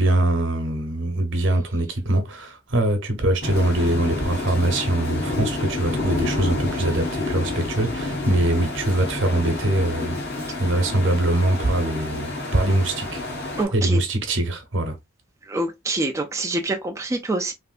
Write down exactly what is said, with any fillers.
bien, bien ton équipement. Euh, tu peux acheter dans les, dans les parapharmacies en France, parce que tu vas trouver des choses un peu plus adaptées, plus respectueuses. Mais oui, tu vas te faire embêter euh, vraisemblablement par les, par les moustiques. Et les Ok, moustiques tigres, voilà. ok. Donc si j'ai bien compris, toi aussi,